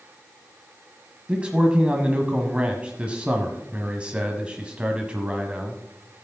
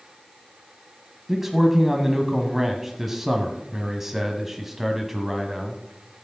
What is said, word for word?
"Dick's working on the Newcomb ranch this summer," Mary said as she started to ride on.